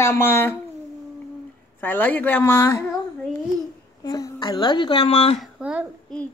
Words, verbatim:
Grandma. So I love you, Grandma. I love you. I love you, Grandma. I love you.